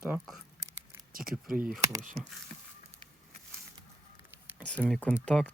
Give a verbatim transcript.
Так, тільки приїхалося. Самі контакти.